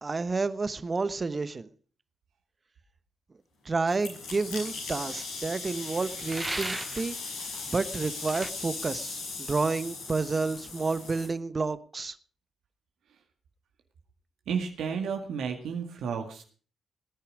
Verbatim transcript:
I have a small suggestion. Try give him tasks that involve creativity but require focus. Drawing, puzzle, small building blocks. Instead of making frogs,